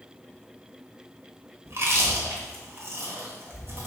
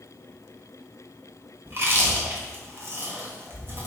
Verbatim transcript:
(no speech)